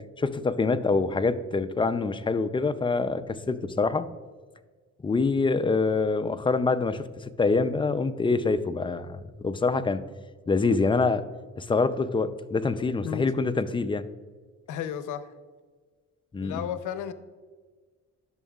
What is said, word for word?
شفت تقييمات او حاجات بتقول عنه مش حلو وكده فكسلت بصراحه. ومؤخرا بعد ما شفت ست ايام بقى قمت ايه شايفه بقى، وبصراحه كان لذيذ يعني. انا استغربت قلت هو ده تمثيل؟ مستحيل يكون ده تمثيل يعني. ايوه صح. لا امم هو فعلا